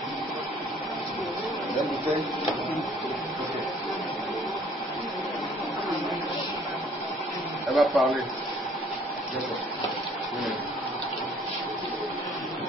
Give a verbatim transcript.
Then you say, okay. Elle va parler. D'accord.